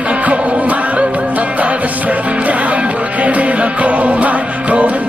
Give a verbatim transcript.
A coal mine, a five is stepping down, working in a coal mine, going